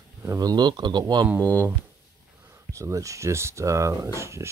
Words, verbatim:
Have a look. I've got one more. So let's just uh, let's just